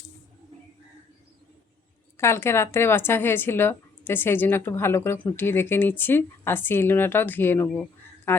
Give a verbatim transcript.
কালকে রাত্রে বাছা হয়েছিল, তো সেই জন্য একটু ভালো করে ফুটিয়ে দেখে নিচ্ছি। আর শিল নোড়াটাও ধুয়ে নেবো।